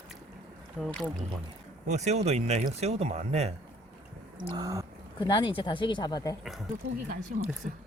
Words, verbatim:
돌고기. 어, 새우도 있네. 새우도 많네. 음, 그 나는 이제 다시기 잡아야 돼. 고기 관심 없어.